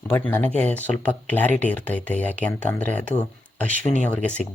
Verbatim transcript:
But ನನಗೆ ಸ್ವಲ್ಪ clarity ಇರ್ತೈತೆ, ಯಾಕೆ ಅಂತಂದರೆ ಅದು ಅಶ್ವಿನಿ ಅವರಿಗೆ ಸಿಗ್ಬೇಕು.